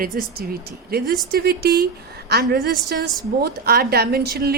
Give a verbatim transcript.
resistivity. Resistivity and resistance both are dimensionally